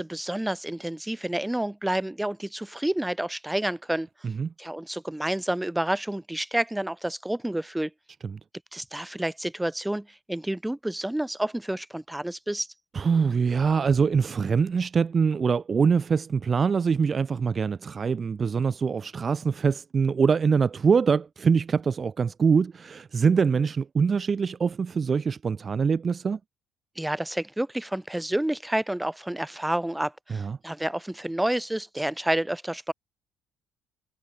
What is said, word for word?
besonders intensiv in Erinnerung bleiben, ja, und die Zufriedenheit auch steigern können. Mhm. Ja, und so gemeinsame Überraschungen, die stärken dann auch das Gruppengefühl. Stimmt. Gibt es da vielleicht Situationen, in denen du besonders offen für Spontanes bist? Puh, ja, also in fremden Städten oder ohne festen Plan lasse ich mich einfach mal gerne treiben, besonders so auf Straßenfesten oder in der Natur, da finde ich, klappt das auch ganz gut. Sind denn Menschen unterschiedlich offen für solche Spontanerlebnisse? Ja, das hängt wirklich von Persönlichkeit und auch von Erfahrung ab. Ja. Na, wer offen für Neues ist, der entscheidet öfter